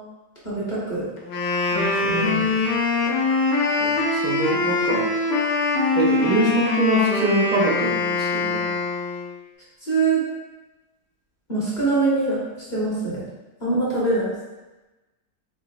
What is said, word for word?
食べたくそのなんかえっと夕食は普通に食べてるんですけど、普通、まあ、少なめにしてますね。あんま食べないです。